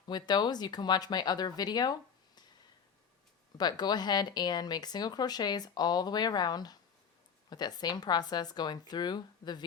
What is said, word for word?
with those, you can watch my other video. But go ahead and make single crochets all the way around with that same process going through the V.